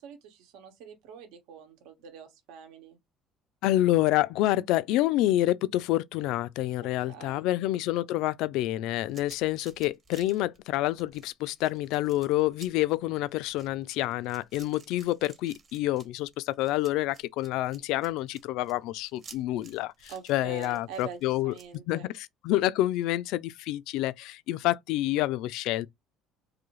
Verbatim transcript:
Solito ci sono sia dei pro e dei contro delle host family. Allora, guarda, io mi reputo fortunata in realtà, Okay. perché mi sono trovata bene, nel senso che prima, tra l'altro, di spostarmi da loro, vivevo con una persona anziana e il motivo per cui io mi son spostata da loro era che con la anziana non ci trovavamo su nulla, cioè Okay, era eh beh, proprio u giustamente. una convivenza difficile. Infatti io avevo scel